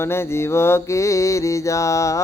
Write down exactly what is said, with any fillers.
જીવ ગિરિજા